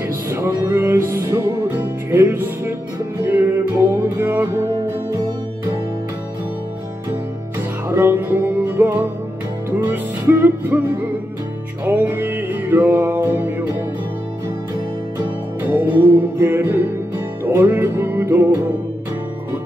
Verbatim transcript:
세상에서 제일 슬픈 게 뭐냐고. 사랑보다 더 슬픈 건 정이라며 고개를 떨구던